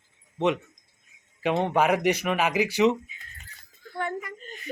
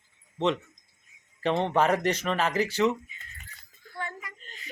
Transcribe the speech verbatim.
બોલ કે હું ભારત દેશનો નાગરિક છું.